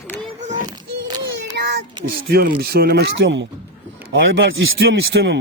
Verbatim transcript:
İstiyorum. Bir şey oynamak istiyor mu? Aybars istiyor mu istemiyor mu?